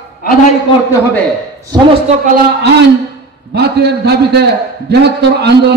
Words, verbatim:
আদায় করতে হবে। সমস্ত কালা আইন বাতিলের দাবিতে বৃহত্তর আন্দোলন